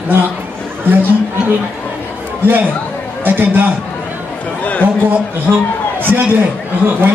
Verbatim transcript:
na yaji yeah ekeda oko sia de